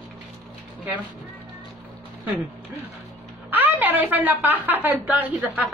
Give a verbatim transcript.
Okay? Ah, meron isang lapad.